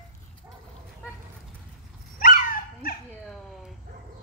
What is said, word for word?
Thank you.